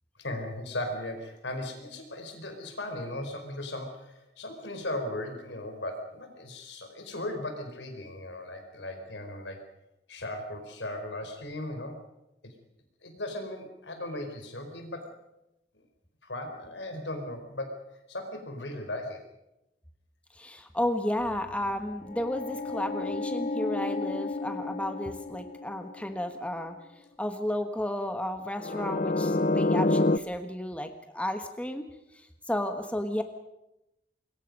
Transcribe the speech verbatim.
Exactly, and and it's it's it's it's funny, you know, some because some some twins are weird, you know, but but it's it's weird but intriguing, you know, like like you know like shark or shark or ice cream, you know. It it, it doesn't mean I don't know if it's healthy, but fun. I don't know, but some people really like it. Oh yeah, um, there was this collaboration here where I live uh, about this like um, kind of uh, of local uh, restaurant which they actually served you like ice cream. So so yeah,